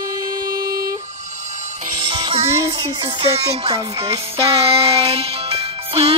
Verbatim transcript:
This is a second from the sun.